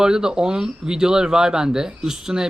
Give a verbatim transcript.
Bu arada da onun videoları var bende. Üstüne